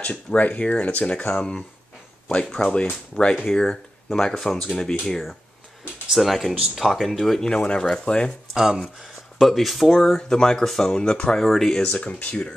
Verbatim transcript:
it right here, and it's going to come like probably right here. The microphone's going to be here. So then I can just talk into it, you know, whenever I play. Um, but before the microphone, the priority is a computer.